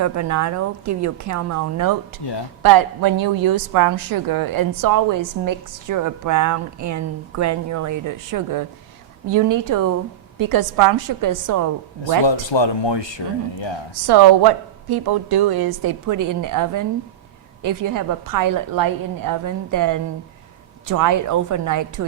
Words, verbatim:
turbinado, give you caramel note. Yeah. But when you use brown sugar, and it's always mixture of brown and granulated sugar, you need to, because brown sugar is so it's wet. It's a lot of moisture mm-hmm. in it, yeah. So what people do is they put it in the oven. If you have a pilot light in the oven, then dry it overnight to